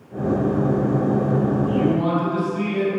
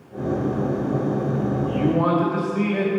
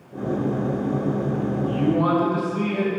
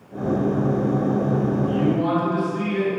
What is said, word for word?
You wanted to see it.